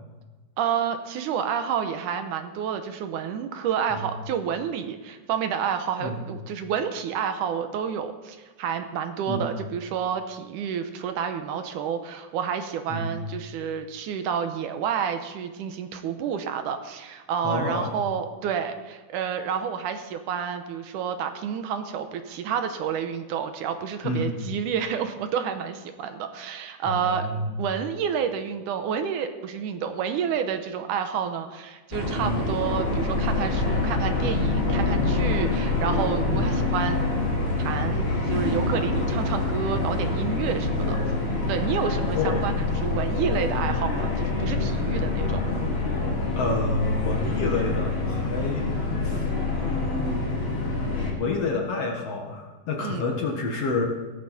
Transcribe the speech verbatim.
呃，其实我爱好也还蛮多的，就是文科爱好，就文理方面的爱好，还有嗯就是文体爱好，我都有，还蛮多的。就比如嗯说体育，除了打羽毛球，我还喜欢就嗯，是去到野外去进行徒步啥的，呃，然哦，后对，呃，然后我还喜欢比如说打乒乓球，比如其他的球类运动，只要不是特别激嗯烈，我都还蛮喜欢的。呃，哦，文艺类的运动，文艺不是运动，文艺类的这种爱好呢，就是差不多，比如说看看书、看看电影、看看剧，然后我还喜欢弹，就是尤克里里、唱唱歌、搞点音乐什么的。对，你有什么相关的就是文艺类的爱好吗？就是不是体育的那种？呃，文艺类的还文艺类的爱好啊，那可能嗯就只是